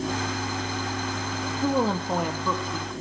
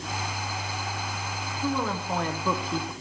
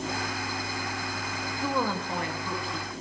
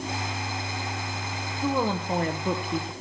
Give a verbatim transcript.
Who will employ a bookkeeper?